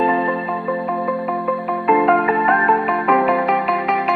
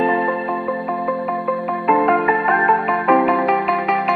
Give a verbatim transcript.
(no speech)